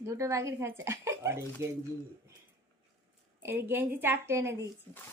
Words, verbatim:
দুটো প্যাকেট খাচ্ছে আর এই গেঞ্জি এই গেঞ্জি চারটে এনে দিয়েছি